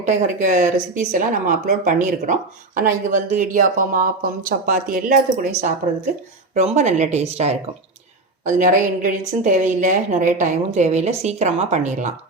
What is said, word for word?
முட்டை கறிக்க ரெசிபீஸ் எல்லாம் நம்ம அப்லோட் பண்ணியிருக்கிறோம். ஆனால் இது வந்து இடியாப்பம், ஆப்பம், சப்பாத்தி எல்லாத்துக்கூடையும் சாப்பிட்றதுக்கு ரொம்ப நல்ல டேஸ்ட்டாக இருக்கும். அது நிறைய இன்க்ரீடியன்ஸும் தேவையில்லை, நிறைய டைமும் தேவையில்லை, சீக்கிரமாக பண்ணிடலாம்.